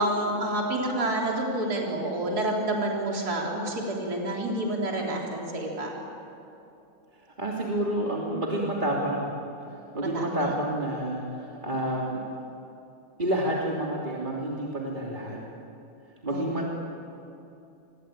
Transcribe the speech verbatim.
Um, ah, pinaka-natutunan mo o naramdaman mo sa musika nila na hindi mo naranasan sa iba? Ah, siguro, um, maging matapang. Maging Matapang? matapang na, um, ilahad yung mga temang hindi pa nalalahad. Maging mat Oo.